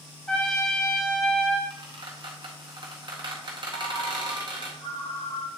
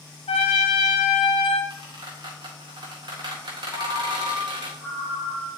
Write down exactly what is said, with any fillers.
(no speech)